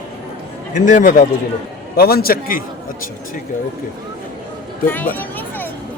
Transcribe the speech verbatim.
हिंदी में बता दो चलो। पवन चक्की, अच्छा ठीक है ओके। तो